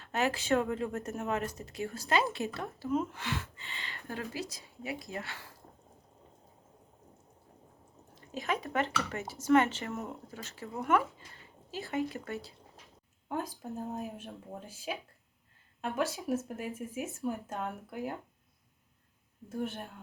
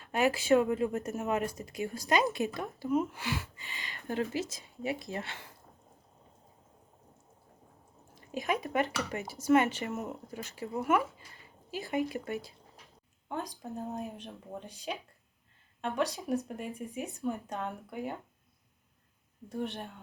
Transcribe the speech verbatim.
А якщо ви любите наваристий такий густенький, то тому робіть, як я. І хай тепер кипить. Зменшуємо трошки вогонь і хай кипить. Ось подала я вже борщик. А борщик у нас подається зі сметанкою. Дуже гарно.